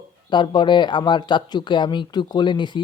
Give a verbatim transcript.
তারপরে আমার চাচ্চুকে আমি একটু কোলে নিছি।